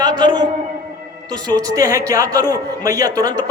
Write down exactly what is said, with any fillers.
क्या करूं? तो सोचते हैं क्या करूं, मैया तुरंत